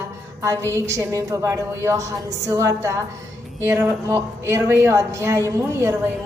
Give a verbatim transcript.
అవి క్షమింపబడవు. యోహాను సువార్త ఇరవై ఇరవై అధ్యాయము ఇరవై